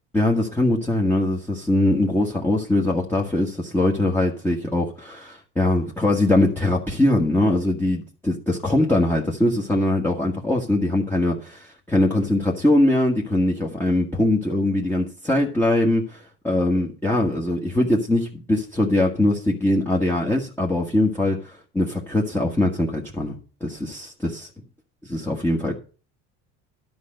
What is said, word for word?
Ja, das kann gut sein, ne? Dass das ein, ein großer Auslöser auch dafür ist, dass Leute halt sich auch ja quasi damit therapieren, ne? Also die, das, das kommt dann halt, das löst es dann halt auch einfach aus, ne? Die haben keine, keine Konzentration mehr, die können nicht auf einem Punkt irgendwie die ganze Zeit bleiben. Ähm, ja, also ich würde jetzt nicht bis zur Diagnostik gehen, A D H S, aber auf jeden Fall eine verkürzte Aufmerksamkeitsspanne. Das ist, das, das ist auf jeden Fall.